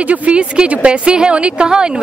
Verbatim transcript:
जो फीस के जो पैसे हैं उन्हें कहाँ